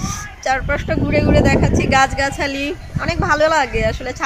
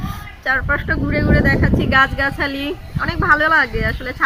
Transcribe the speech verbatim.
চারপাশটা ঘুরে ঘুরে দেখাচ্ছি, গাছগাছালি অনেক ভালো লাগে আসলে।